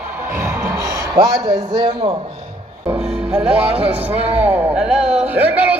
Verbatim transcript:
Watu wasemo. Hello. Watu wasemo. Hello.